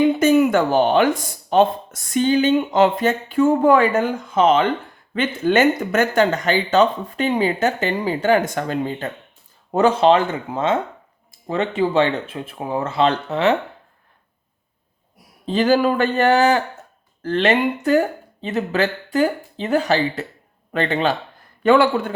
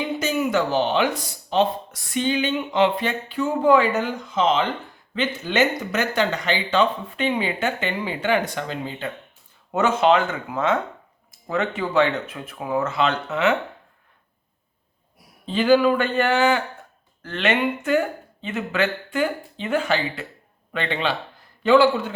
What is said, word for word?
painting the walls of ceiling of a cuboidal hall with length, breadth and height of fifteen meter, ten meter and seven meter. ஒரு hall இருக்குமா, ஒரு cuboid வச்சுக்கோங்க, ஒரு hall. இதனுடைய length, இது breadth, இது height, ரைட்டுங்களா? எவ்வளோ கொடுத்துருக்காங்க?